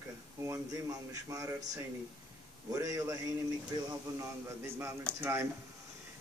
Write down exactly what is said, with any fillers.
Hoe am die mal mishmar arseni. Vore yola heine mikvel havenon, vad biz mam mitzrayim.